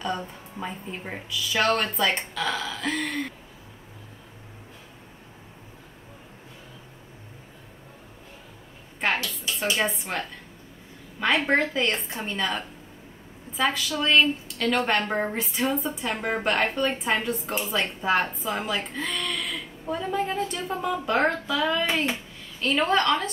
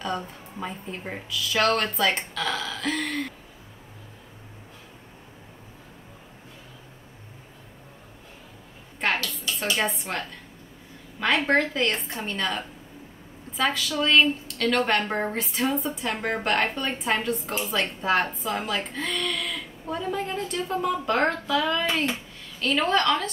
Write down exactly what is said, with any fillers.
of my favorite show. It's like, uh... Guys, so guess what? My birthday is coming up. It's actually in November. We're still in September, but I feel like time just goes like that. So I'm like, what am I gonna do for my birthday? And you know what? Honestly,